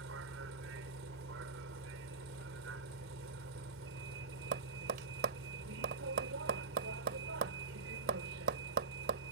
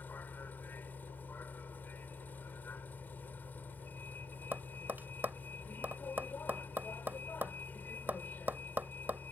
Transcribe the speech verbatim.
(no speech)